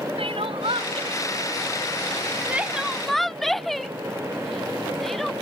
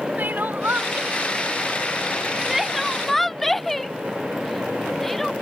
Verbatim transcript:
They don't love me. They don't love me. They don't